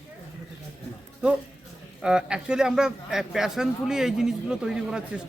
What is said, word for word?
তো অ্যাকচুয়ালি আমরা প্যাশনফুলি এই জিনিসগুলো তৈরি করার চেষ্টা